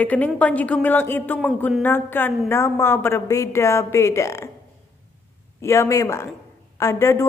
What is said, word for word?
Rekening Panji Gumilang itu menggunakan nama berbeda-beda. Ya memang, ada dua